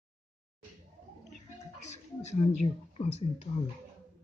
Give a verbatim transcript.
さんじゅうごパーセント オフ